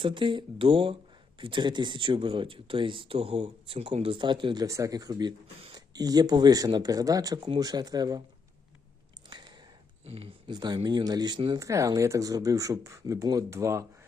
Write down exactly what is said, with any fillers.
до півтори тисячі оборотів. Тобто того цілком достатньо для всяких робіт. І є повишена передача, кому ще треба. Не знаю, мені вона лічно не треба, але я так зробив, щоб не було два